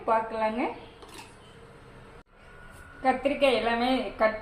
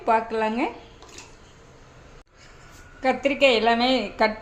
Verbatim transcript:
பார்க்கலாங்க. கத்திரிக்காய் எல்லாமே கட்